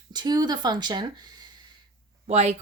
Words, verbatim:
to the function, y